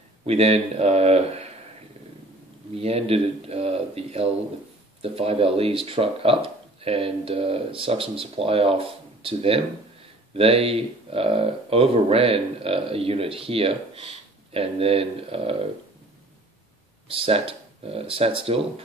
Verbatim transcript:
We then uh, meandered uh, the L, the five L E's truck up and uh, sucked some supply off to them. They uh, overran uh, a unit here and then uh, sat uh, sat still.